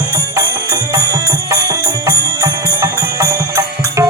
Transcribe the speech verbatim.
(no speech)